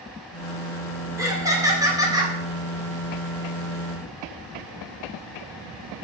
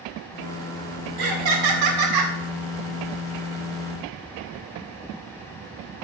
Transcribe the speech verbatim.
(no speech)